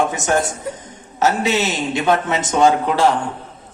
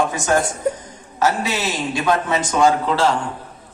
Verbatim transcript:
officers అన్ని departments వారు కూడా